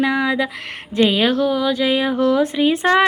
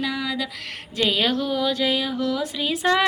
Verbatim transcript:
నాద జయ హో జయ హో శ్రీ సా